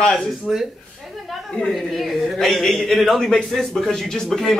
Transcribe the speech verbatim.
It's lit. There's another one in here. Hey, and it only makes sense because you just became